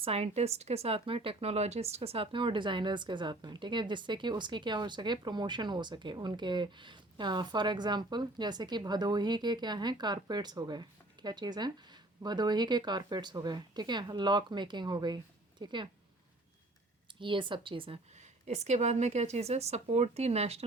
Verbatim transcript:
Scientist के साथ में, टेक्नोलॉजिस्ट के साथ में और डिज़ाइनर्स के साथ में, ठीक है, जिससे कि उसकी क्या हो सके, प्रमोशन हो सके उनके। फॉर एग्ज़ाम्पल जैसे कि भदोही के क्या हैं, कारपेट्स हो गए, क्या चीज़ है, भदोही के कारपेट्स हो गए, ठीक है, लॉक मेकिंग हो गई, ठीक है, ये सब चीज़ें। इसके बाद में क्या चीज़ है, सपोर्ट दी नेशनल